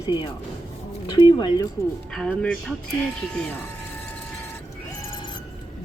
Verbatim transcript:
주세요. 투입 완료 후 다음을 터치해 주세요.